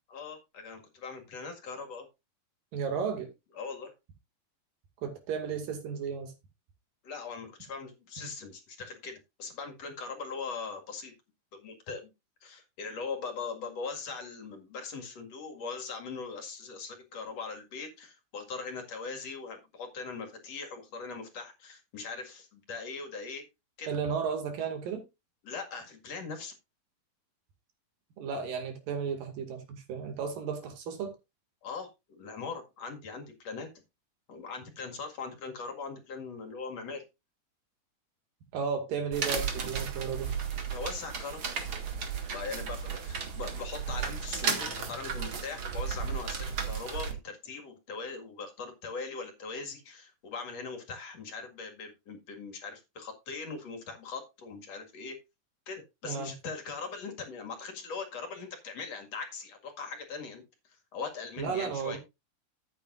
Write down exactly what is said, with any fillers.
آه، أنا كنت باعمل بلانات كهربا آه. يا راجل! آه والله. كنت بتعمل إيه systems إيه مثلًا؟ لأ، هو أنا ما كنتش باعمل systems مش داخل كده، بس باعمل بلان كهربا اللي هو بسيط ب مبت يعني اللي هو ب ب ب باوزّع الم بارسم الصندوق وباوزّع منه أس أسلاك الكهربا على البيت، واختار هنا توازي وه باحط هنا المفاتيح وباختار هنا مفتاح مش عارف ده إيه وده إيه، كده. الإنارة قصدك يعني وكده؟ لأ، في البلان نفسه. لأ، يعني أنت بتعمل إيه تحديدًا؟ عشان مش فاهم، أنت أصلًا ده في تخصصك؟ آه، العمارة عندي عندي بلانات، عندي بلان صرف وعندي بلان كهربا وعندي بلان اللي هو معماري. آه، بتعمل إيه بقى في بلان الكهربا؟ باوزّع الكهربا، ب يعني ب ب باحط علامة الصندوق، باحط علامة المفتاح، وباوزّع منه أسلاك الكهربا بالترتيب وبالتوا وباختار التوالي والّا التوازي، وباعمل هنا مفتاح مش عارف ب ب ب مش عارف بخطين وفي مفتاح بخط ومش عارف إيه، كده. بس مش آه. الت الكهربا اللي أنت م ما أعتقدش اللي هو الكهربا اللي أنت بتعملها، أنت عكسي، أتوقع حاجة تانية أنت أو أتقل لا، منّي لا، يعني هو شوية.